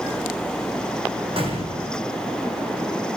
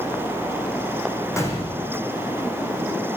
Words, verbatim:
(no speech)